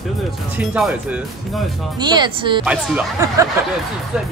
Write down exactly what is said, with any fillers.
柚子也吃，青椒也吃，青椒也吃，你也吃，白吃啊！对，自己最。